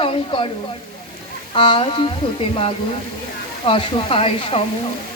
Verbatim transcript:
করো আজ হতে মাগো অসহায় সম